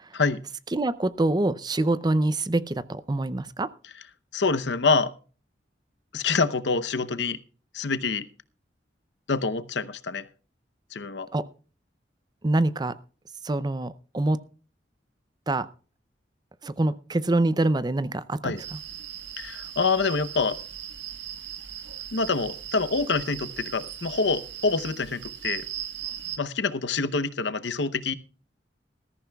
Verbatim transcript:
はい。好きなことを仕事にすべきだと思いますか？そうですね、まあ、好きなことを仕事にすべきだと思っちゃいましたね、自分は。お、何かその思った、そこの結論に至るまで何かあったはい。んですか？ああ、ま、でもやっぱ、ま、でも、多分多くの人にとってってか、ま、ほぼほぼ全ての人にとって、ま、好きなことを仕事にできたら、ま、理想的